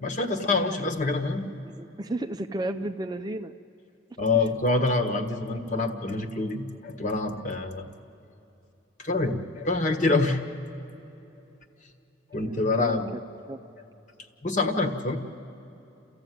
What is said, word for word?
ما شويه اسلحه مالهاش لازمه كده فاهم. ذكريات بنت لذينه. اه كنت بقعد العب عندي زمان، كنت بلعب ماجيك لودي، كنت بلعب آه، كنت بلعب ايه؟ كنت بلعب حاجات كتير قوي. كنت بلعب، كانت بص عامه انا كنت فاهم